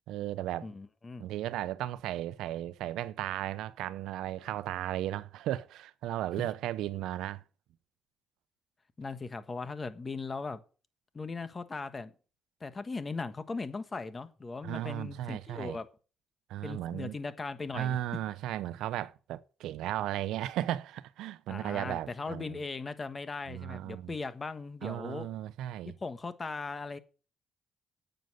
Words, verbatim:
เออแต่แบบอืมอืมบางทีก็อาจจะต้องใส่ใส่ใส่แว่นตาเลยเนาะกันอะไรเข้าตาอะไรเนาะถ้าเราแบบเลือกแค่บินมานะนั่นสิครับเพราะว่าถ้าเกิดบินแล้วแบบนู่นนี่นั่นเข้าตาแต่แต่เท่าที่เห็นในหนังเขาก็ไม่เห็นต้องใส่เนาะหรือว่าอ่ามันเป็นใช่สิ่งที่ใช่อยู่แบบอ่าเป็นเหมือนเหนือจินตนาการไปหน่ออ่ายใช่เหมือนเขาแบบแบบเก่งแล้วอะไรเงี้ยมันอ่าน่าจะแบบแต่ถ้าเออเราบินเองน่าจะไม่ได้อ่ใช่ไหมเดี๋ยวาเปียกบ้างเออเดี๋ยวใช่ พี่ผงเข้าตาอะไร